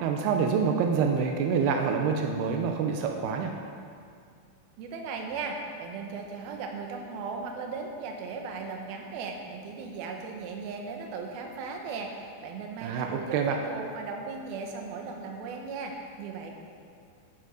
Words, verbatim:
Làm sao để giúp nó quen dần với cái người lạ hoặc là môi trường mới mà không bị sợ quá nhỉ? Như thế này nha, bạn nên cho chó gặp người trong hộ hoặc là đến nhà trẻ vài lần ngắn nè, bạn chỉ đi dạo chơi nhẹ nhàng để nó tự khám phá nè. Bạn nên mang À, theo ok cho nó bạn. đồ và động viên nhẹ sau mỗi lần làm quen nha. Như vậy